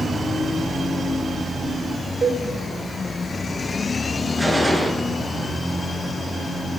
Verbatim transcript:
(no speech)